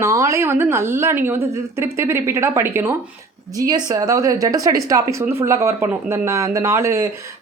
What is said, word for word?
நாளையும் வந்து நல்லா நீங்கள் வந்து திருப்பி திருப்பி ரிப்பீட்டடாக படிக்கணும். ஜிஎஸ் அதாவது ஜென்ரல் ஸ்டடீஸ் டாபிக்ஸ் வந்து ஃபுல்லாக கவர் பண்ணும். இந்த இந்த நாலு